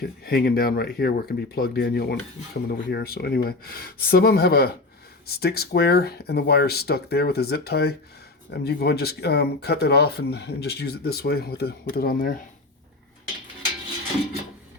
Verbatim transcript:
hanging down right here where it can be plugged in. You don't want it coming over here. So anyway, some of them have a stick square and the wire's stuck there with a zip tie. And you can go and just um, cut that off and, and just use it this way with, the, with it on there.